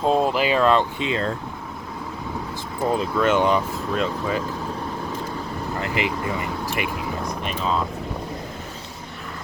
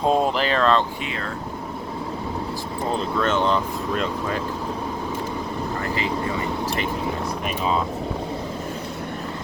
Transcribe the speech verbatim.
cold air out here. Let's pull the grill off real quick. I hate doing taking this thing off.